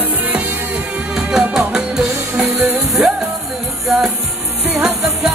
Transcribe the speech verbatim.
ก็บอกให้ลืมให้ลืมให้ต้องลืมกันที่หักกับเขา